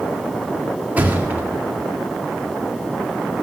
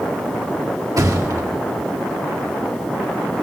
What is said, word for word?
(no speech)